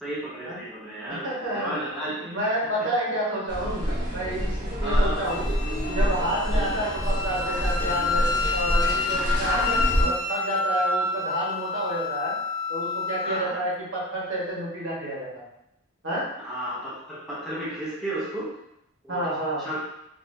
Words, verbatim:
सही पकड़े सही पकड़े यार। मैं पता है क्या सोचा हूँ, मैं इसलिए सोचा हूँ जब हाथ में आता है तो पकड़ा देगा ध्यान थक जाता है, उसका धार मोटा हो जाता है तो उसको क्या किया जाता है कि पत्थर से ऐसे नुकीला किया जाता है। हाँ हाँ, पत्थर पत्थर में घिस के उसको हाँ हाँ अच्छा